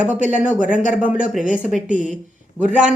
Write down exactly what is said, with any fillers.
గర్భపిల్లను గుర్రం గర్భంలో ప్రవేశపెట్టి గుర్రాన్ని